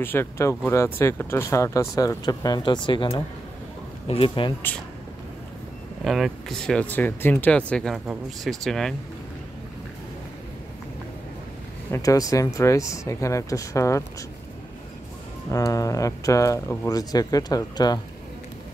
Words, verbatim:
একটা উপরে আছে, একটা শার্ট আছে আর একটা প্যান্ট আছে এখানে। এই যে প্যান্ট, অনেক কিছু আছে, তিনটা আছে এখানে কাপড়। সিক্সটি নাইন, এটাও সেম প্রাইস। এখানে একটা শার্ট, একটা উপরে জ্যাকেট আর একটা